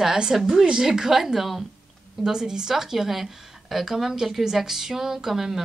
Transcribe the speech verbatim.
Ça, ça bouge quoi dans, dans cette histoire, qu'il y aurait euh, quand même quelques actions, quand même